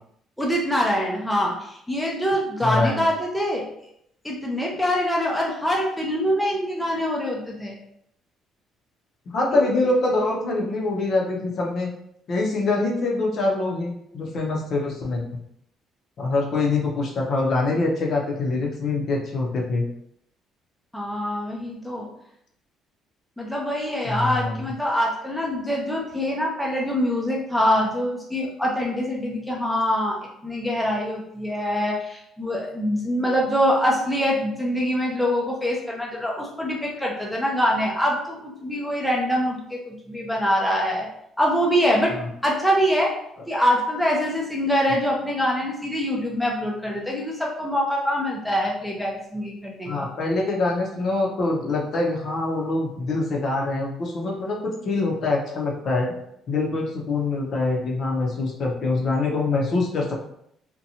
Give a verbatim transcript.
उदित नारायण, हाँ, ये जो गाने हाँ। गाते थे, इतने प्यारे गाने और हर फ़िल्म में इनके गाने हो रहे होते थे। हाँ, तब इन्हीं लोग का दौर था, इतनी मूवीज आती थी, सब में यही सिंगर ही थे, दो चार लोग ही जो फेमस थे उस समय में। और हर कोई इन्हीं को पूछता था, और गाने भी अच्छे गाते थे, लिरिक्स भी इनके अच्छे होते थे। हाँ, वही तो। मतलब वही है यार कि हाँ। मतलब आजकल ना जो जो थे ना पहले, जो म्यूजिक था, जो उसकी ऑथेंटिसिटी थी कि हाँ इतनी गहराई होती है, वो- मतलब जो असलियत जिंदगी में लोगों को फेस करना चल रहा है उसको डिपिक्ट करते थे ना गाने। अब तो कुछ भी कोई रैंडम उठ के कुछ भी बना रहा है। अब वो भी है बट हाँ। अच्छा भी है कि आजकल तो ऐसे ऐसे सिंगर है जो अपने गाने ना सीधे यूट्यूब में अपलोड कर देते हैं, क्योंकि सबको मौका कहाँ मिलता है प्लेबैक सिंगिंग करने हाँ, का। पहले के गाने सुनो तो लगता है कि हाँ वो लोग दिल से गा रहे हैं, उनको सुनो तो मतलब कुछ फील होता है, अच्छा लगता है, दिल को एक सुकून मिलता है कि हाँ महसूस करके उस गाने को हम महसूस कर सकते हैं।